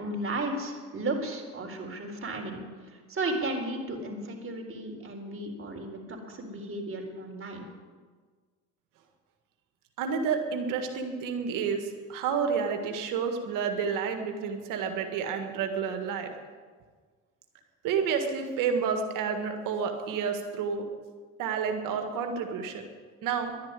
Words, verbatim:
own lives, looks, or social standing. So it can lead to insecurity, envy, or even toxic behavior online. Another interesting thing is how reality shows blur the line between celebrity and regular life. Previously, fame was earned over years through talent or contribution. Now,